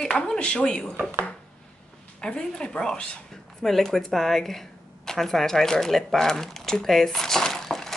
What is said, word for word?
I'm going to show you everything that I brought. It's my liquids bag, hand sanitizer, lip balm, toothpaste,